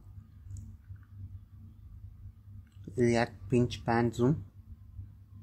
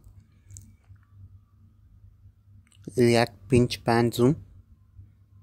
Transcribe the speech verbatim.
React pinch pan zoom.